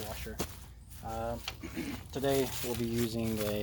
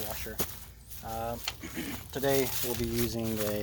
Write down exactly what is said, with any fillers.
washer. Um, today we'll be using a